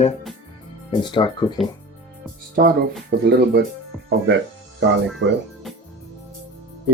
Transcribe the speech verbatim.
and start cooking. Start off with a little bit of that garlic oil.